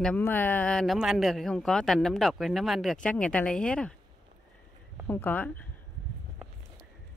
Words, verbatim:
Nấm nấm ăn được thì không có, toàn nấm độc, nấm ăn được chắc người ta lấy hết rồi. Không có.